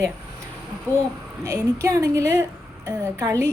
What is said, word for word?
അപ്പോൾ എനിക്കാണെങ്കിൽ കളി